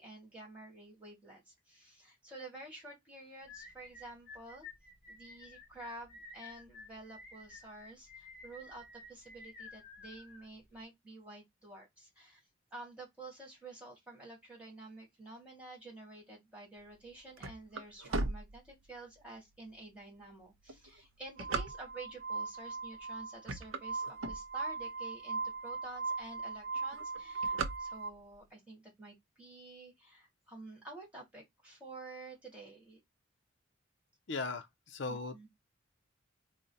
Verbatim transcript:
and gamma ray wavelengths. So the very short periods, for example, the Crab and Vela pulsars, rule out the possibility that they may might be white dwarfs. Um, the pulses result from electrodynamic phenomena generated by their rotation and their strong magnetic fields as in a dynamo. In the case of radiopulsars, neutrons at the surface of the star decay into protons and electrons. So I think that might be um, our topic for today. Yeah. So Mhm.